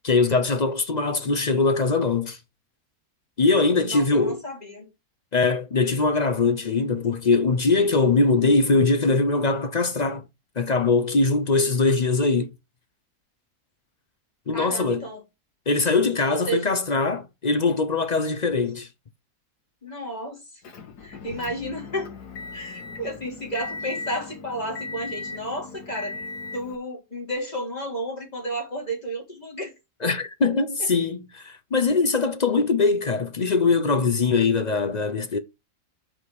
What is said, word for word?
Que aí os gatos já estão acostumados quando chegam na casa nova. E eu ainda tive, Nossa, eu não o- sabia. é, eu tive um agravante ainda, porque o dia que eu me mudei foi o dia que eu levei meu gato para castrar. Acabou que juntou esses dois dias aí. E nossa, Caramba, mano, então ele saiu de casa, foi você. castrar, ele voltou para uma casa diferente. Nossa, imagina assim, se gato pensasse e falasse com a gente, nossa, cara, tu me deixou numa lombra e quando eu acordei, tô em outro lugar. Sim. Mas ele se adaptou muito bem, cara, porque ele chegou meio groguezinho ainda da, da anestesia.